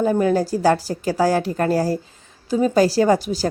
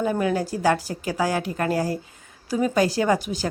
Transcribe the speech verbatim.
मिळण्याची दाट शक्यता या ठिकाणी आहे. तुम्ही पैसे वाचवू शकता.